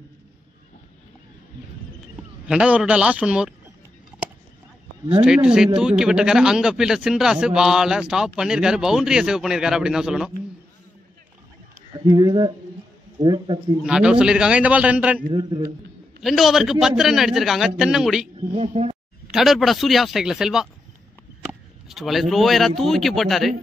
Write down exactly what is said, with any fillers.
ரெண்டாவது ஒரு last one more. Straight to side தூக்கி விட்டுருக்காரு. அங்க ஃபீல்டர் சின்ராஸ் பாலை ஸ்டாப் பண்ணிருக்காரு. பவுண்டரியை சேவ் பண்ணிருக்காரு அப்படின்னு தான் சொல்லணும். நாட் அவுட் சொல்லியிருக்காங்க. இந்த பால் ரெண்டு ரன். ரெண்டு ஓவருக்கு பத்து ரன் அடிச்சிருக்காங்க தென்னங்குடி. தடர்பட சூர்யா ஸ்ட்ரைக்ல செல்வா ஸ்லோயரா தூக்கி போட்டாரு.